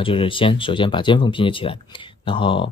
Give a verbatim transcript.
就是先首先把尖缝拼接起来，然后